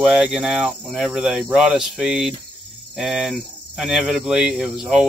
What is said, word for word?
wagon out whenever they brought us feed, and inevitably it was always